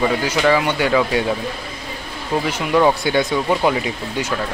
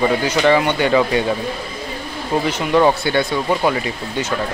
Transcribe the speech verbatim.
দুইশো টাকার মধ্যে এটাও পেয়ে যাবেন। খুবই সুন্দর অক্সিডাইজের উপর কোয়ালিটি ফুল দুইশো টাকা।